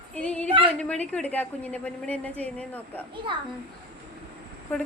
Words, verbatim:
ഇനി ഇനി പൊന്നുമണിക്ക് കൊടുക്കാം. കുഞ്ഞിന്റെ പൊന്നുമണി എന്നാ ചെയ്യുന്നതെന്ന് നോക്കാം.